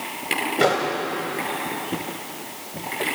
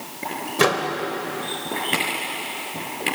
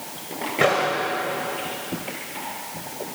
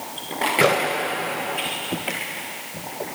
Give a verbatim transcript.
Go.